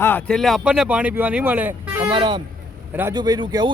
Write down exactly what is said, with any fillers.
હા, છેલ્લે આપણને પાણી પીવા નહીં મળે. અમારા રાજુભાઈનું કહેવું